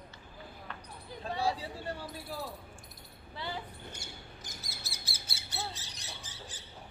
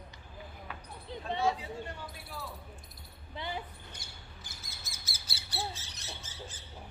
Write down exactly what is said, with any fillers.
करवा दिया तूने मम्मी को बस।